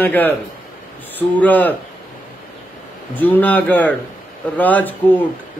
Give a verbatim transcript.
Nagar, Surat, Junagadh, Rajkot